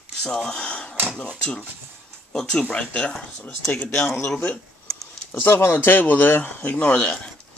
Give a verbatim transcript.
So a little too, a little too bright there. So let's take it down a little bit. The stuff on the table there, ignore that.